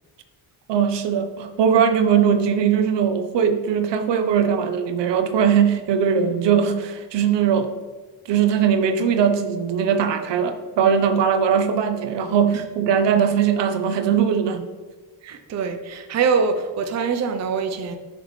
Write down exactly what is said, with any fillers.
哦，是的，我不知道你有没有那种经历，就是那种会，就是开会或者干嘛的里面，然后突然有个人就就是那种，就是他肯定没注意到自己的那个打开了，然后在那呱啦呱啦说半天，然后很尴尬的发现啊，怎么还在录着呢？对，还有我突然想到，我以前